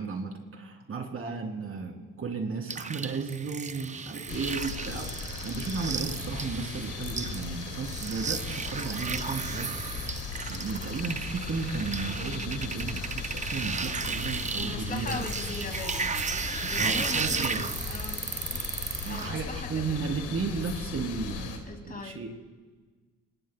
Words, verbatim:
أنا عامةً. أنا أعرف بقى إن كل الناس أحمد عز ومش عارف إيه وبتاع، أنا باشوف أحمد عز الصراحة ممثل حلو جدًا يعني، بس أنا ما بدأتش أتفرج عليه مثلًا غير من تقريبًا في فيلم كان هو وهند صبري مش فاكر اسمه المصلحة تقريبًا أو الجزيرة. المصلحة والجزيرة باين. آه مسلسل آه. حاجة المصلحة كان هُم الاتنين نفس ال الtype. الشيء.